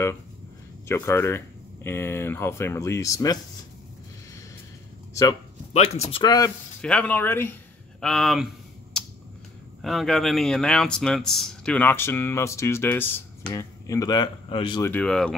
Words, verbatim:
Joe Carter, and Hall of Famer Lee Smith. So, like and subscribe if you haven't already. Um, I don't got any announcements. Do an auction most Tuesdays if you're into that. I usually do a